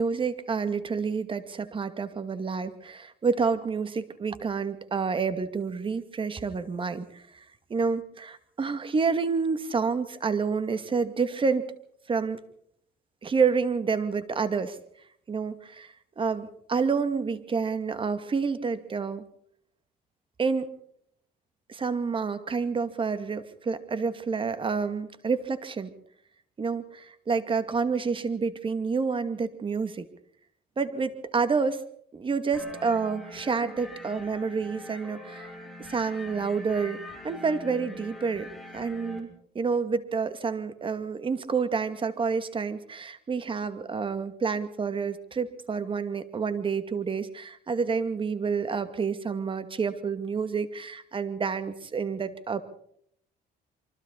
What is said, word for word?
Music, uh, literally, that's a part of our life. Without music, we can't uh, able to refresh our mind. You know, uh, hearing songs alone is a different from hearing them with others. You know, uh, alone we can uh, feel that uh, in some uh, kind of a refle- refle- um, reflection, you know, like a conversation between you and that music. But with others, you just uh, shared that uh, memories and uh, sang louder and felt very deeper. And you know, with uh, some uh, in school times or college times, we have uh, planned for a trip for one one day, two days. At the time, we will uh, play some uh, cheerful music and dance in that uh,